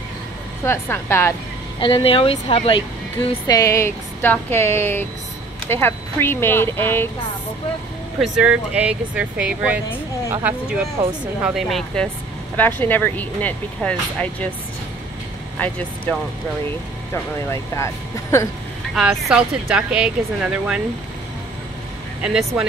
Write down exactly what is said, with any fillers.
So that's not bad. And then they always have like goose eggs, duck eggs. They have pre-made eggs. Preserved egg is their favorite. I'll have to do a post on how they make this. I've actually never eaten it because I just, I just don't really, don't really like that. uh, salted duck egg is another one, and this one